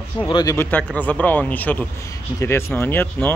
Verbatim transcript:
Ну, вроде бы так разобрал, ничего тут интересного нет, но